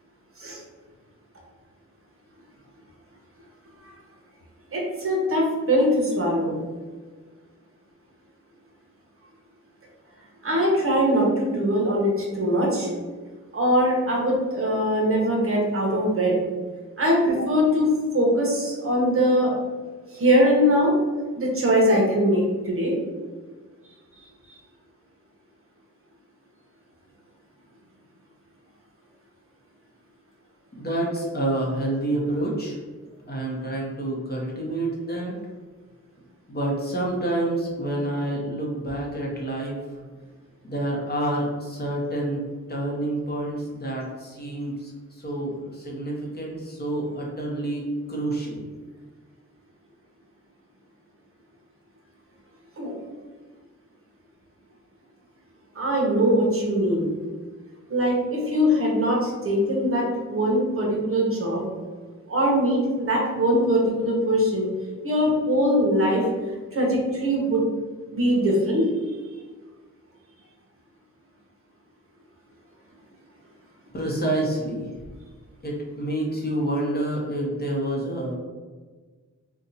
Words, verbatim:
It's a tough pill to swallow. I try not to dwell on it too much, or I would uh, never get out of bed. I prefer to focus on the here and now, the choice I can make today. That's a healthy approach. I am trying to cultivate that. But sometimes when I look back at life, there are certain turning points that seems so significant, so utterly crucial. I know what you mean. Like if you had not taken that one particular job or meet that one particular person, your whole life trajectory would be different. Precisely. It makes you wonder if there was a